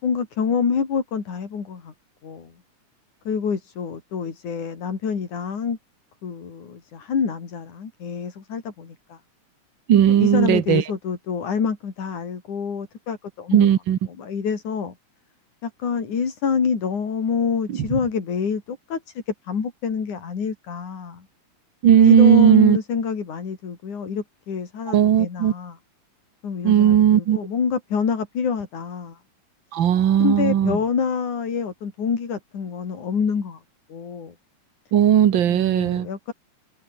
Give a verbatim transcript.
뭔가 경험해 볼 건 다 해본 것 같고, 그리고 저 또 이제 남편이랑 그 이제 한 남자랑 계속 살다 보니까 또 이 음 사람에 네네. 대해서도 또 알 만큼 다 알고 특별할 것도 없는 것 음. 같고 막 이래서 약간 '일상이 너무 지루하게 매일 똑같이 이렇게 반복되는 게 아닐까.' 음. 이런 생각이 많이 들고요. '이렇게 살아도 어. 되나.' 좀 이런 생각이 음. 들고 '뭔가 변화가 필요하다.' 근데 아. 변화의 어떤 동기 같은 거는 없는 것 같고 어 어 네. 약간